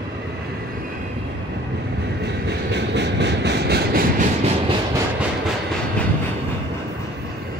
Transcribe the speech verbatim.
(no speech)